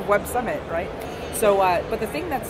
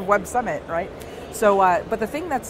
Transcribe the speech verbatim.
Web Summit, right? So, uh, but the thing that's